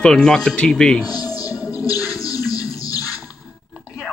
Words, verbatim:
Not the T V.